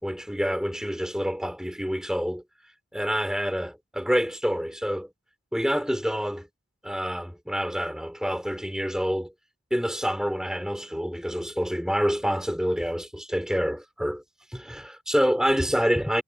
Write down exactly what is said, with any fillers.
which we got when she was just a little puppy, a few weeks old. And I had a, a great story. So we got this dog um, when I was, I don't know, twelve, thirteen years old in the summer when I had no school, because it was supposed to be my responsibility. I was supposed to take care of her. So I decided I